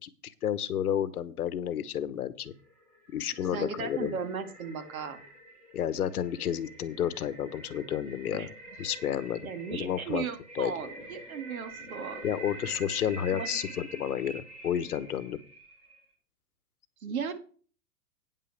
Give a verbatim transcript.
Gittikten sonra oradan Berlin'e geçerim belki. Üç gün Sen orada gidersen kalırım. dönmezsin bak ha. Ya zaten bir kez gittim, dört ay kaldım, sonra döndüm ya. Hiç beğenmedim. Ya o zaman Frankfurt'taydım. Gidemiyorsun. Ya orada sosyal hayat sıfırdı bana göre. O yüzden döndüm. Ya